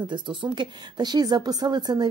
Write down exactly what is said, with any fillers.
Стосунки, та ще й записали це на